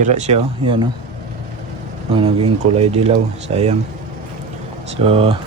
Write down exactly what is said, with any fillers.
Hira siya, oh. Yan, oh. Oh, naging kulay dilaw, sayang. So